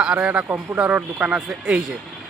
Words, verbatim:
আর একটা কম্পিউটারের দোকান আছে এই যে